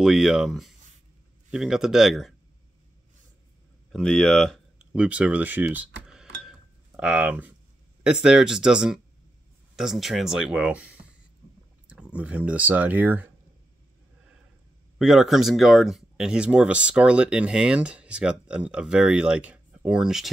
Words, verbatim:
We um, even got the dagger and the uh, loops over the shoes. Um, it's there, it just doesn't doesn't translate well. Move him to the side here. We got our Crimson Guard, and he's more of a scarlet in hand. He's got a, a very like orange tint.